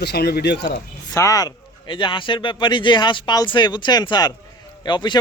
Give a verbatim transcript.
সামনে ভিডিও খারাপ স্যার, এই যে হাঁসের ব্যাপারই যে হাঁস পালছে বুঝছেন স্যার, অফিসে